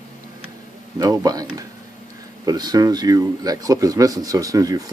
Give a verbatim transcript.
No bind. But as soon as you, that clip is missing, so as soon as you